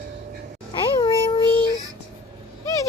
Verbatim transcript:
Hey, Riri. Hey,